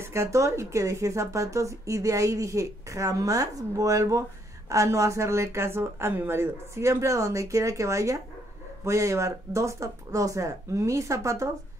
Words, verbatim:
rescató el que dejé zapatos y de ahí dije, jamás vuelvo a no hacerle caso a mi marido. Siempre a donde quiera que vaya, voy a llevar dos, o sea, mis zapatos